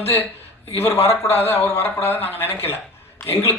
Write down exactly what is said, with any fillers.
வந்து இவர் வரக்கூடாது அவர் வரக்கூடாது நாங்கள் நினைக்கல. எங்களுக்கு